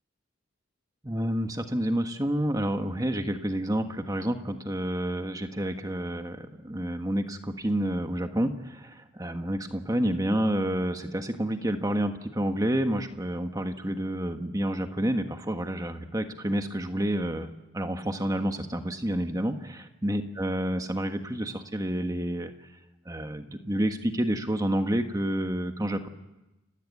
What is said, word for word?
Hem, certaines émotions, alors ouais, j'ai quelques exemples. Par exemple, quand, heu, j'étais avec, heu heu, mon ex-copine, heu, au Japon, heu, mon ex-compagne et bien, heu, c'était assez compliqué. Elle parlait un petit peu anglais, moi je pe on parlait tous les deux heu, bien japonais, mais parfois voilà, j'arrivais pas à exprimer ce que je voulais, heu, alors en français, en allemand, ça c'était impossible bien évidemment, mais heu, ça m'arrivait plus de sortir les les, heu, de de lui expliquer des choses en anglais que qu'en japonais.